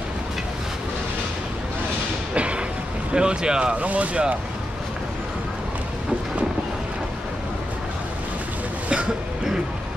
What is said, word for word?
你好食啦，拢好食啦。